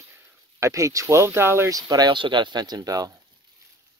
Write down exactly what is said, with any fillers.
I paid twelve dollars, but I also got a Fenton bell.